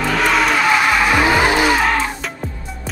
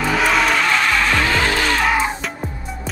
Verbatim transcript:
(no speech)